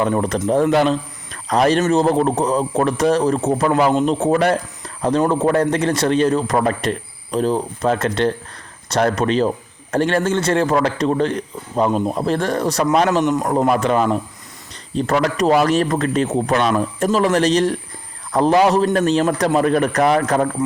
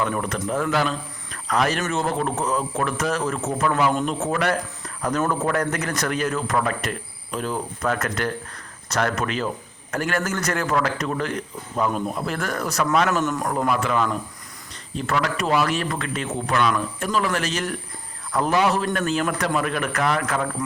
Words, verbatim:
പറഞ്ഞു കൊടുത്തിട്ടുണ്ട്. അതെന്താണ്? ആയിരം രൂപ കൊടുക്ക കൊടുത്ത് ഒരു കൂപ്പൺ വാങ്ങുന്നു, കൂടെ അതിനോട് കൂടെ എന്തെങ്കിലും ചെറിയൊരു പ്രൊഡക്റ്റ്, ഒരു പാക്കറ്റ് ചായപ്പൊടിയോ അല്ലെങ്കിൽ എന്തെങ്കിലും ചെറിയ പ്രൊഡക്റ്റ് കൊണ്ട് വാങ്ങുന്നു. അപ്പോൾ ഇത് സമ്മാനമെന്നുള്ളത് മാത്രമാണ്, ഈ പ്രൊഡക്റ്റ് വാങ്ങിയപ്പോൾ കിട്ടിയ കൂപ്പണാണ് എന്നുള്ള നിലയിൽ അള്ളാഹുവിൻ്റെ നിയമത്തെ മറികടക്കാൻ